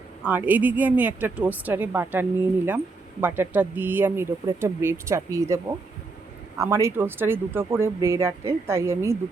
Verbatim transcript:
আর এইদিকে আমি একটা টোস্টারে বাটার নিয়ে নিলাম, বাটারটা দিয়ে আমি এর উপরে একটা ব্রেড চাপিয়ে দেবো। আমার এই টোস্টারে দুটো করে ব্রেড আটে, তাই আমি